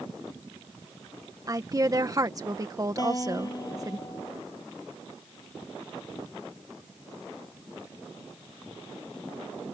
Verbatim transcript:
I fear their hearts will be cold also, said